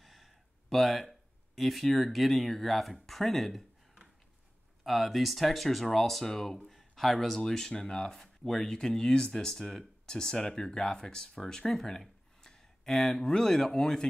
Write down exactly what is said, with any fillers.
But if you're getting your graphic printed, uh, these textures are also high resolution enough where you can use this to, to set up your graphics for screen printing. And really the only thing